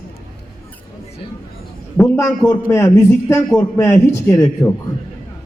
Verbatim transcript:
Bundan korkmaya, müzikten korkmaya hiç gerek yok.